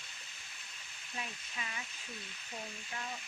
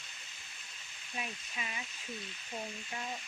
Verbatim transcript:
ไหลช้าสีคงก็